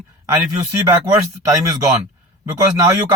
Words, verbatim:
And if you see backwards, time is gone. Because now you